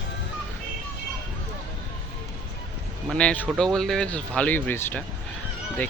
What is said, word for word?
মানে ছোটো বলতে বেশ ভালোই ব্রিজটা,